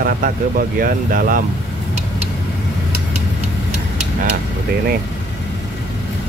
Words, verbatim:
rata ke bagian dalam. Nah, seperti ini.